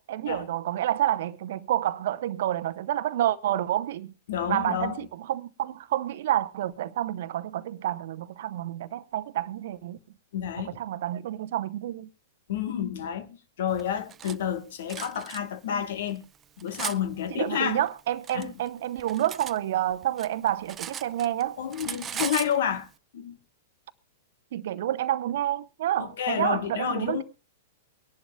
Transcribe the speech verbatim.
Em hiểu rồi, có nghĩa là chắc là cái cái, cái cuộc gặp gỡ tình cờ này nó sẽ rất là bất ngờ đúng không chị? Mà Đúng bản thân chị đúng. cũng không không không nghĩ là kiểu tại sao mình lại có thể có tình cảm được với một cái thằng mà mình đã ghét tay ghét đắng như thế. Một cái Đấy. thằng mà toàn nghĩ đến những cái cho mình vui. Ừm, đấy. Rồi á, từ từ sẽ có tập hai tập ba cho em. Bữa sau mình kể Chị tiếp đợi một tí nhá. ha. Em em À, em em đi uống nước xong rồi ờ, xong rồi em vào chị lại kể tiếp cho em nghe nhá. ôi, hôm nay luôn à? Thì kể luôn em đang muốn nghe nhá. Ok Thế nhá, rồi, đợi rồi em uống nước. đi